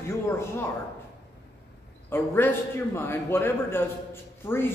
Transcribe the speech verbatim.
your heart, arrest your mind, whatever it does, freeze